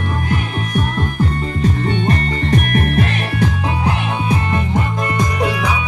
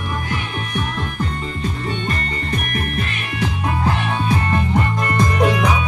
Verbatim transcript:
(no speech)